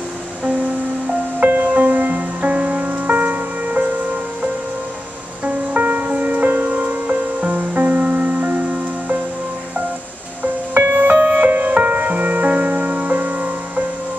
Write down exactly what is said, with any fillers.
(no speech)